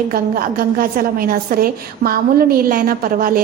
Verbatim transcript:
గంగా గంగాజలమైనా సరే, మామూలు నీళ్ళైనా పర్వాలేదు,